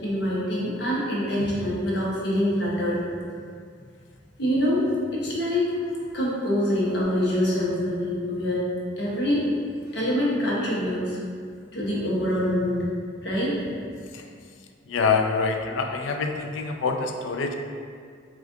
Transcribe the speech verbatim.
inviting and intentional without feeling cluttered. You know, it's like composing a visual symphony where every element contributes to the overall mood, right? Yeah, right. You know, I have been thinking about the storage